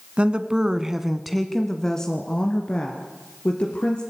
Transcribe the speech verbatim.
Then the bird, having taken the vessel on her back with the prince